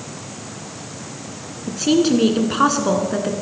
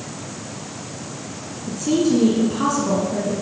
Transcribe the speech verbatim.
It seemed to me impossible that the